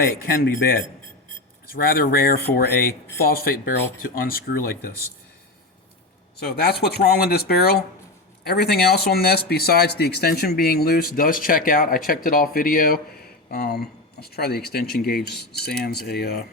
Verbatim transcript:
it can be bad. It's rather rare for a phosphate barrel to unscrew like this. So that's what's wrong with this barrel. Everything else on this, besides the extension being loose, does check out. I checked it off video. Um, let's try the extension gauge sans a uh,